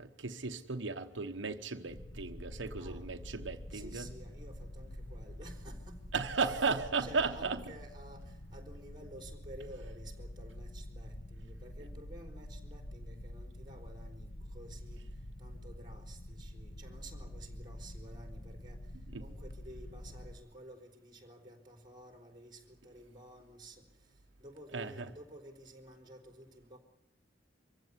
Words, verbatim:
che si è studiato il match betting. Sai cos'è il match betting? Sì, sì, io ho fatto anche quello. Cioè, anche a, ad un livello superiore rispetto al match betting, perché il problema del match betting è che non ti dà guadagni così tanto drastici, cioè non sono così grossi guadagni, perché comunque ti devi basare su quello che ti dice la piattaforma, devi sfruttare i bonus. Dopo che, uh-huh. dopo che ti sei mangiato tutti i bonus